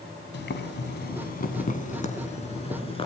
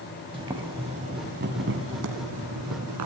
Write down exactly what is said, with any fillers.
(no speech)